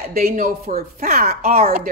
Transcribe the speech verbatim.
they know for a fact are